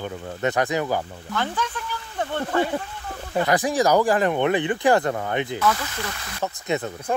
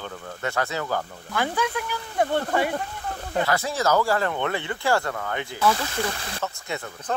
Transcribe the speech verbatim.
그러면 내가 잘생긴 안 나오잖아. 안 잘생겼는데 뭐 잘생기다고. 잘생기게 나오게 하려면 원래 이렇게 하잖아, 알지? 아저씨 같은. 턱스케해서 그래.